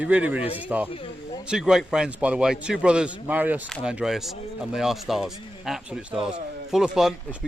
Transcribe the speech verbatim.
He really, really is a star. Two great friends, by the way. Two brothers, Marius and Andreas, and they are stars. Absolute stars. Full of fun.